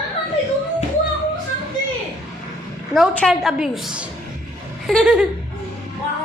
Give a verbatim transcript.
No child abuse.